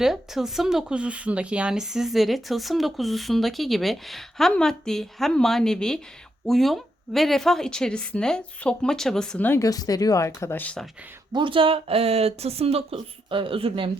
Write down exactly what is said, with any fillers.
tılsım dokuzlusundaki, yani sizleri tılsım dokuzlusundaki gibi hem maddi hem manevi uyum ve refah içerisine sokma çabasını gösteriyor arkadaşlar. Burada e, tılsım dokuz, e, özür dilerim,